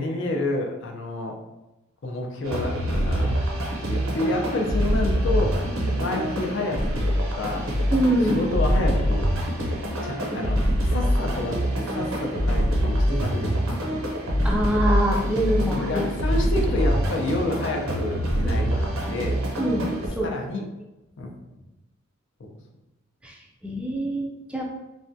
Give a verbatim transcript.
目に見える、あの、こう目標だとか、で、やっぱりそうなると、毎日早くとか、仕事は早く、ちゃんとあのさっさと、さっさと帰ってしてたりとか。ああ、夜も逆算していくと、やっぱり夜早く寝ないとかで、さらに、うん。そうそう。えー、じゃあ